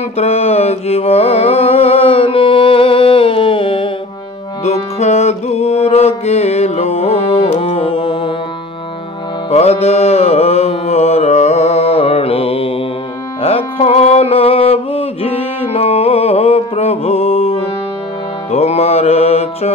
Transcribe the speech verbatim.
जीवन दुख दूर गेलो पदवराणी एखन बुझिनो प्रभु तोमार